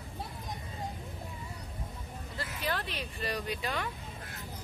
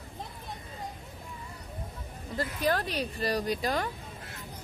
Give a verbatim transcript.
उधर क्या देख रहे हो बेटा?